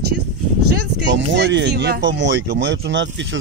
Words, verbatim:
Женская Поморье, инициатива. Не помойка. Мы эту надпись